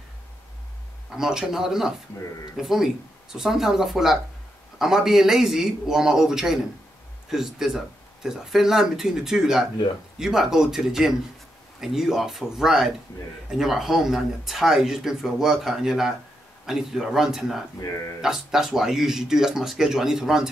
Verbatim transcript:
I'm not training hard enough. Yeah. You feel me? So sometimes I feel like, am I being lazy or am I overtraining? Because there's a there's a thin line between the two. Like, yeah. you might go to the gym and you are for ride, yeah. and you're at home now and you're tired. You've just been through a workout and you're like, I need to do a run tonight. Yeah. That's that's what I usually do. That's my schedule. I need to run tonight.